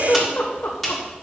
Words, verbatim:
(no speech)